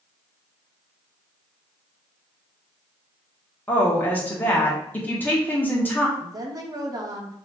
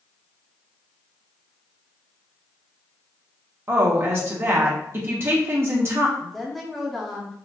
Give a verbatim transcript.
Oh, as to that, if you take things in time, Then they rode on,